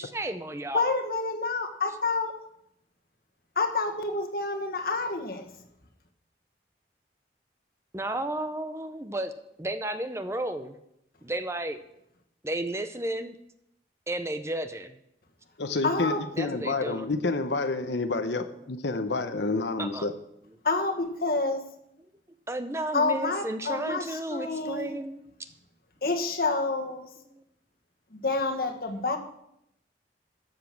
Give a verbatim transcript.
Shame on y'all. Wait a minute, no. I thought I thought they was down in the audience. No, but they not in the room. They like they listening and they judging. Oh, so you can't you can't That's invite them. You can't invite anybody else. You can't invite an anonymous. Uh-uh. Oh, because anonymous my, and trying to screen, explain. It shows down at the back.